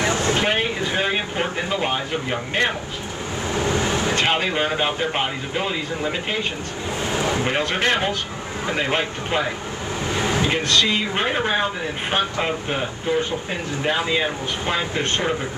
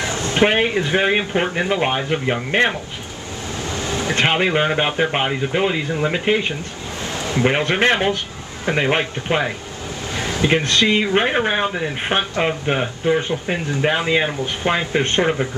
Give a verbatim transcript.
Play is very important in the lives of young mammals. It's how they learn about their body's abilities and limitations. Whales are mammals, and they like to play. You can see right around and in front of the dorsal fins and down the animal's flank, there's sort of a